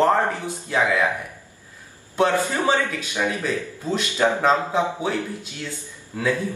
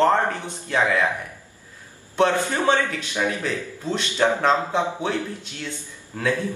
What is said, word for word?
Word use किया गया है। परफ्यूमरी डिक्शनरी में बूस्टर नाम का कोई भी चीज नहीं